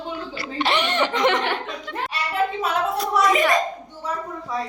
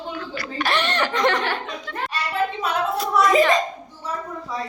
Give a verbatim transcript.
একবার কি মালা কথা হয় না, দুবার করে হয়।